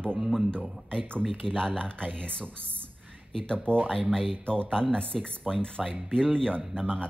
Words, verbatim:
buong mundo ay kumikilala kay Jesus. Ito po ay may total na six point five billion na mga